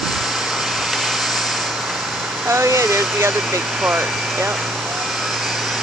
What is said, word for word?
Oh yeah, there's the other big part. Yep.